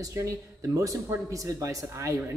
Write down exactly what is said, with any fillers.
this journey, the most important piece of advice that I or